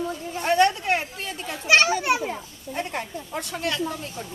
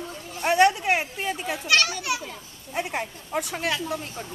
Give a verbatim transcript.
এদিকে তুই এদিকে চল এদিকে ওর সঙ্গে একদমই করবি